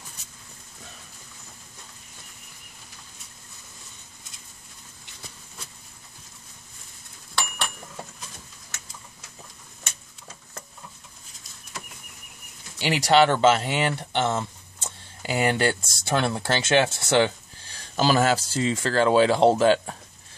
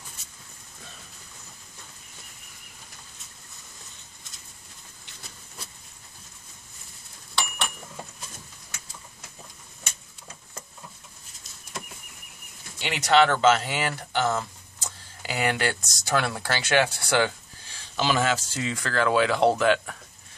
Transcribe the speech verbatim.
any tighter by hand, um, and it's turning the crankshaft, so I'm going to have to figure out a way to hold that